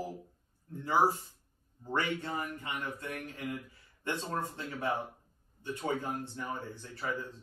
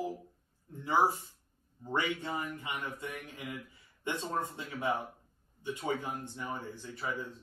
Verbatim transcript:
Nerf ray gun kind of thing. And it, that's the wonderful thing about the toy guns nowadays. They try to